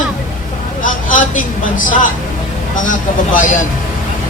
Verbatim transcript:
ang ating bansa, mga kababayan.